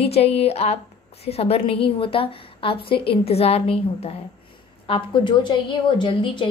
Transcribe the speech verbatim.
चाहिए, आपसे सब्र नहीं होता, आपसे इंतज़ार नहीं होता है। आपको जो चाहिए वो जल्दी चाहिए।